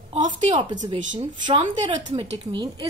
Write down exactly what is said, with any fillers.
of the observation from their arithmetic mean is